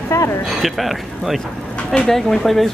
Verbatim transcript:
Fatter. Get fatter. Like, hey, Dad, can we play baseball?